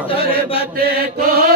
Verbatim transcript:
তোর বাতে কো